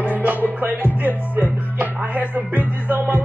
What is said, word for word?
Up with claiming dipset. Yeah, I had some bitches on my